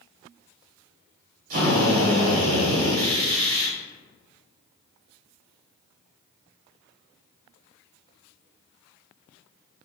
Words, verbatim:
(no speech)